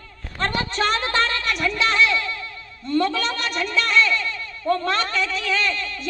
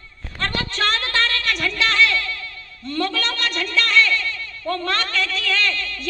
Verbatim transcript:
और वो चांद तारे का झंडा है, मुगलों का झंडा है। वो माँ कहती है